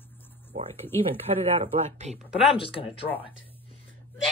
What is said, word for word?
Or I could even cut it out of black paper, but I'm just going to draw it.